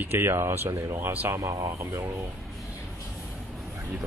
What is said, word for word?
機啊，上嚟晾下衫啊咁樣咯。